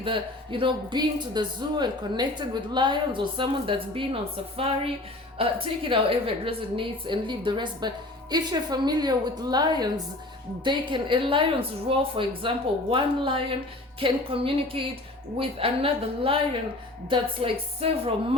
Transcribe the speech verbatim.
The, you know, being to the zoo and connected with lions, or someone that's been on safari, uh, take it however it resonates and leave the rest. But if you're familiar with lions, they can, a lion's roar, for example, one lion can communicate with another lion that's like several